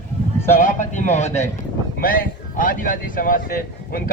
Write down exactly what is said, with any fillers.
सभापति महोदय, मैं आदिवासी समाज से उनका